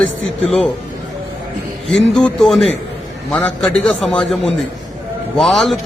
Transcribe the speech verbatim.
పరిస్థితిలో హిందూతోనే మన కటిక సమాజం ఉంది. వాళ్ళు